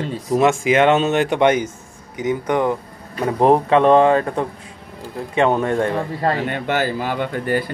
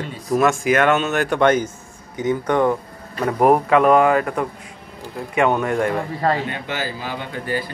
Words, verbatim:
তোমার চেহারা অনুযায়ী তো বাইশ ক্রিম তো মানে বহু কালো, এটা তো কেমন হয়ে যায় ভাই? মা বাপে দেশ